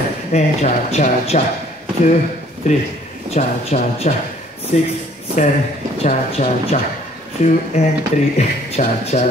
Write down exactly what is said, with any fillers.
And cha cha cha. Two, three, cha cha cha. Six, seven, cha cha cha. Two and three, cha cha.